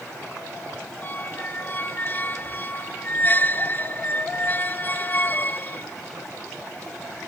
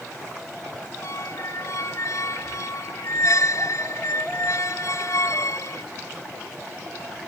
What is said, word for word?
(no speech)